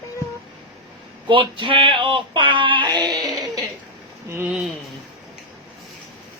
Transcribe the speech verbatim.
กดแชร์ออกไปอืม